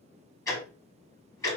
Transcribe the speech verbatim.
(no speech)